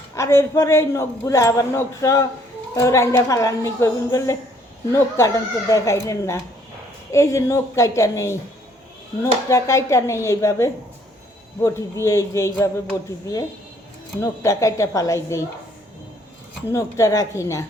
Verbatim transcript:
আর এরপরে এই নখগুলো আবার নখ সহ রান্না ফালাননি করবেন বললে নখ কাটান তো দেখাইলেন না। এই যে নখ কাইটা নেই, নখটা কাইটা নেই এইভাবে বটি দিয়ে, এই যে এইভাবে বটি দিয়ে নখটা কাইটা ফালাই দেই, নখটা রাখি না।